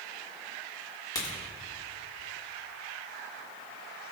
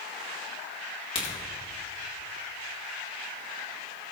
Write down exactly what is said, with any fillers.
(no speech)